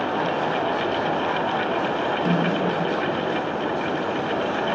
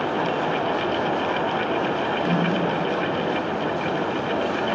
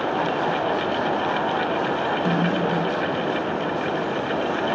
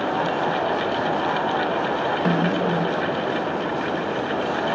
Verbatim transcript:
(no speech)